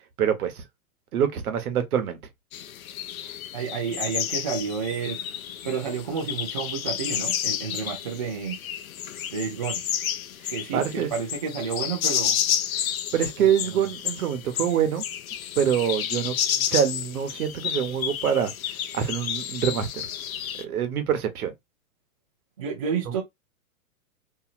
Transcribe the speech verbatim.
Pero pues, es lo que están haciendo actualmente. Ahí, ahí, ahí el que salió es... Pero salió como si mucho bombo y platillo, ¿no? El, el remaster de, de Days Gone. Que sí, parece, que parece que salió bueno, pero... Pero es que Days Gone en su momento fue bueno, pero yo no... O sea, no siento que sea un juego para hacer un remaster. Es mi percepción. Yo, yo he visto